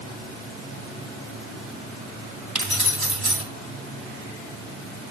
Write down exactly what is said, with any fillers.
(no speech)